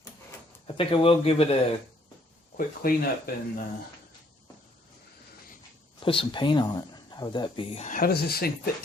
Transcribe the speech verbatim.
I think I will give it a quick cleanup and uh, put some paint on it. How would that be? How does this thing fit